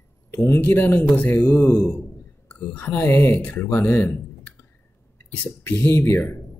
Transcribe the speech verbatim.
동기라는 것의 그 하나의 결과는 is behavior,